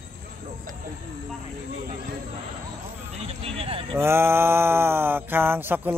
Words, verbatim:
Wah, Kang Sokul